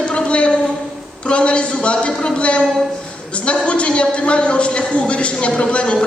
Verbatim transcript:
проблему, проаналізувати проблему, знаходження оптимального шляху вирішення проблеми.